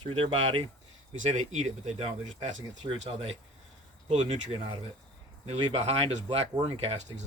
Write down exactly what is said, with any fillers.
through their body. We say they eat it, but they don't. They're just passing it through. It's how they pull the nutrient out of it. They leave behind as black worm castings.